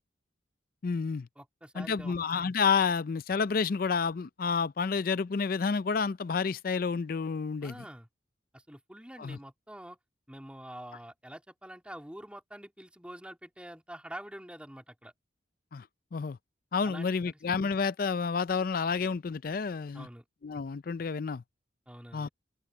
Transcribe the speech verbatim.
హ్మ్. హ్మ్. అంటే ఒక్కసారిగా హ్మ్. ఆహ్, అంటే ఆహ్, సెలబ్రేషన్ కూడా హ్మ్, ఆ పండుగ జరుపుకునే విధానం కూడా అంత భారీ స్థాయిలో ఉంటూ ఆ! ఉండేది. అసలు ఫుల్లండి. ఓహో! మొత్తం మేము ఆహ్, ఎలా చెప్పాలంటే, ఆ ఊరు మొత్తాన్ని పిలిచి భోజనాలు పెట్టేంత హడావిడి ఉండేదనమాట అక్కడ. ఆ! ఓహో! అవును. అలాంటి మరి మీ పరిస్థితి. గ్రామీణ వేత వాతావరణంలో అలాగే ఉంటుందిట. అవును. మనం అంటుండగా విన్నాం. ఆ! అవునండి.